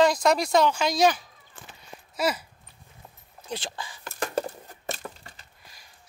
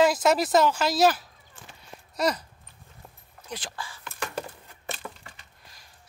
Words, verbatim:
久々おはよう。うん。よいしょ。